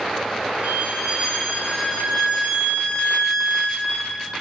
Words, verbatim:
(no speech)